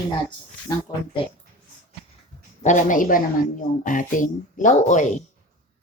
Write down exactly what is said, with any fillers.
Nuts ng konti. Para maiba naman yung ating lauoy.